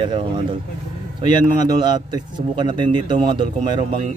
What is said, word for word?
Mga dol. So yan mga dol, at subukan natin dito mga dol kung mayroon bang